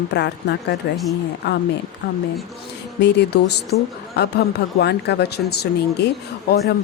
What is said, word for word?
प्रार्थना कर रहे हैं। आमीन आमीन। मेरे दोस्तों, अब हम भगवान का वचन सुनेंगे और हम